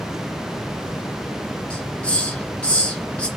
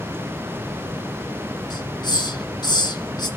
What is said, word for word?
(no speech)